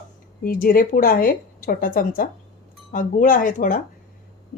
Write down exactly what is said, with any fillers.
ही जिरेपूड आहे छोटा चमचा, हा गूळ आहे थोडा,